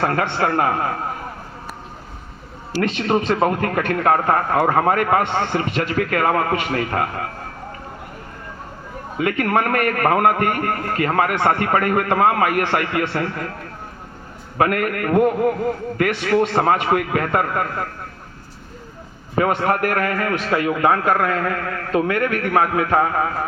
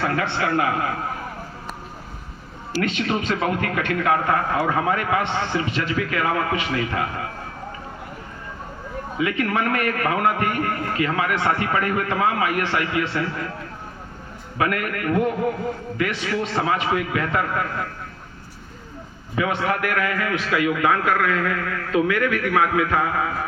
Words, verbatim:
संघर्ष करना निश्चित रूप से बहुत ही कठिन कार्य था और हमारे पास सिर्फ जज्बे के अलावा कुछ नहीं था, लेकिन मन में एक भावना थी कि हमारे साथी पढ़े हुए तमाम आई A S I P S हैं, बने वो देश को, समाज को एक बेहतर व्यवस्था दे रहे हैं, उसका योगदान कर रहे हैं। तो मेरे भी दिमाग में था